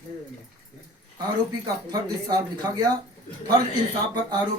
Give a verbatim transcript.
आरोपी का फर्द साफ लिखा गया। फर्द इंसाफ पर आरोपी